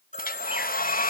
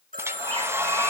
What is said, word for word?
(no speech)